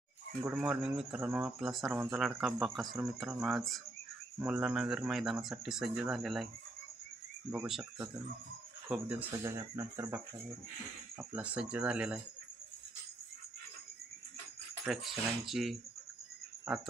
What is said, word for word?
Good morning मित्रांनो, आपला सर्वांचा लाडका बकासूर मित्रांनो आज मुल्लानगर मैदानासाठी सज्ज झालेला आहे। बघू शकता तुम्ही, खूप दिवसाच्या नंतर बकासूर आपला सज्ज झालेला आहे। प्रेक्षकांची आतुरता